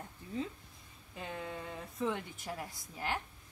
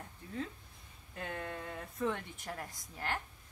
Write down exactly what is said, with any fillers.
földi cseresznye,